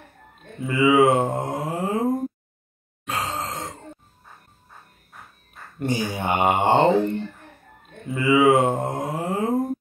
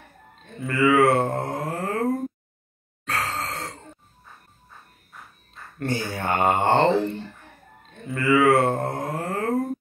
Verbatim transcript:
Meow. Meow. Meow.